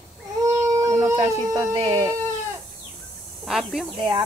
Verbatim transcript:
unos casitos de apio. De apio.